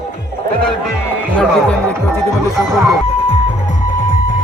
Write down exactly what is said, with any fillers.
Penalty দেখতে পাচ্ছি, ইতিমধ্যে শো করলো।